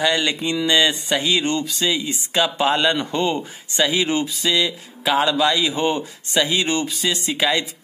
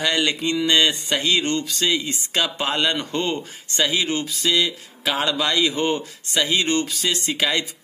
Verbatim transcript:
है, लेकिन सही रूप से इसका पालन हो, सही रूप से कार्रवाई हो, सही रूप से शिकायत